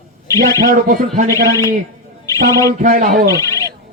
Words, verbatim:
या खेळाडूपासून ठाणेकरांनी सामावून खेळायला हवं.